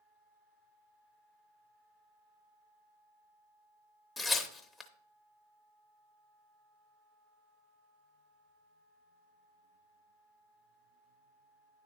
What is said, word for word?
(no speech)